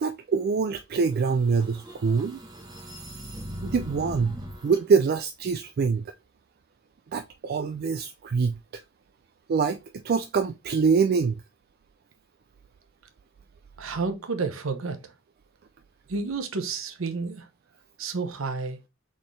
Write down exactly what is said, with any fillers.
That old playground near the school, the one with the rusty swing that always squeaked like it was complaining. How could I forget? You used to swing so high,